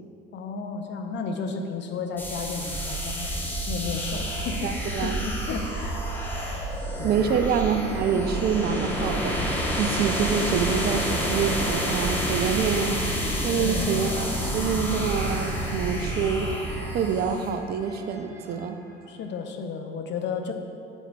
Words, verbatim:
哦，这样，那你就是平时会在家练练练手，对啊对啊，没睡觉呢，还有吃嘛，然后一起就是整个在一起啊，整个练，就是整个老师运动啊，读书会比较好的一个选择。是的，是的，我觉得这